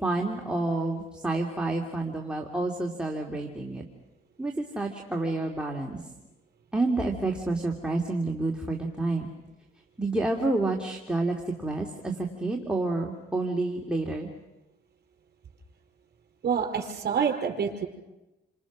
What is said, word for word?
fun of sci-fi fandom while also celebrating it, which is such a rare balance. And the effects were surprisingly good for the time. Did you ever watch Galaxy Quest as a kid or only later? Well, I saw it a bit